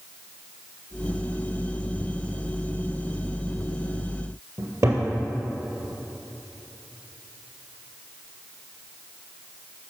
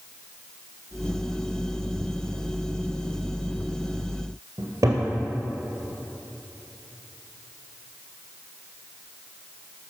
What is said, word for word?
(no speech)